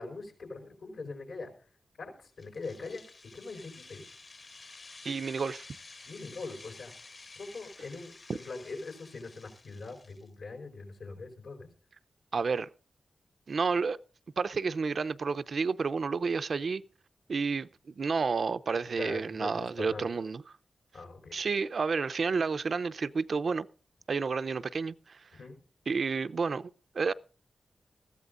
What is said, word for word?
la música para hacer cumples en aquella, karts, en aquella kayak, ¿y qué más hiciste? Y minigolf. Minigolf, o sea, todo en un, en plan, eso sí no es una ciudad de cumpleaños, yo no sé lo que es entonces. A ver, no, parece que es muy grande por lo que te digo, pero bueno, luego llegas allí y no parece claro, nada no del otro grande. mundo. Ah, okay. Sí, a ver, al final el lago es grande, el circuito, bueno, hay uno grande y uno pequeño. Uh-huh. Y bueno, eh,